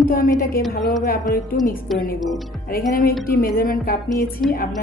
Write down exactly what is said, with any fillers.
তো আমি এটাকে ভালোভাবে আবার একটু মিক্স করে নিব। আর এখানে আমি একটি মেজারমেন্ট কাপ নিয়েছি, আপনারা